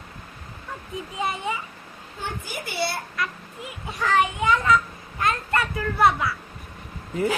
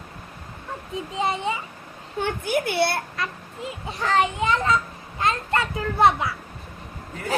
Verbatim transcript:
হাঁচি দিয়ে হাঁচি দিয়ে হাইয়া লাল চাটুল বাবা